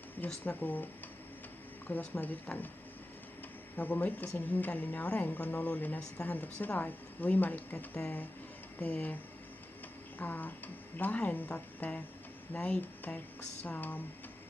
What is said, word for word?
just nagu, kuidas ma nüüd ütlen, nagu ma ütlesin, hingeline areng on oluline, see tähendab seda, et võimalik, et te, te äh, vähendate näiteks äh,